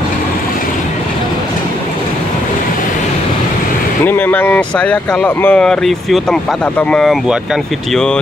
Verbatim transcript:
Ini memang saya kalau mereview tempat atau membuatkan video